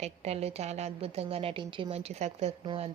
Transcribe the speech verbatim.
టెక్టల్ చాలా అద్భుతంగా నటించి మంచి సక్సెస్ను